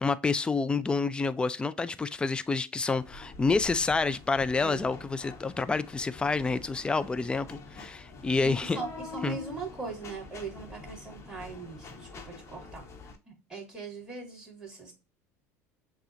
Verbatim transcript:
uma pessoa, um dono de negócio que não está disposto a fazer as coisas que são necessárias, paralelas ao, que você, ao trabalho que você faz na rede social, por exemplo. E aí... E só, e só mais uma coisa, né? Aproveitando para acrescentar aí, desculpa te cortar. É que às vezes você